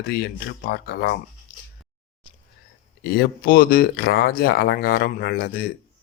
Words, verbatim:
என்று பார்க்கலாம். எப்போது ராஜ அலங்காரம் நல்லது?